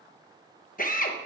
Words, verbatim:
(no speech)